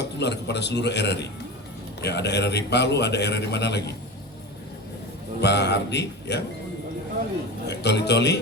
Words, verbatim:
Tular kepada seluruh R R I. Ya, ada R R I Palu, ada R R I mana lagi? Pak Ardi, ya, Toli-Toli.